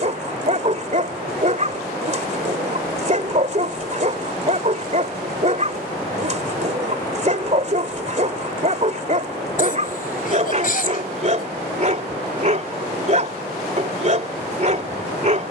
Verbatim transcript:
(no speech)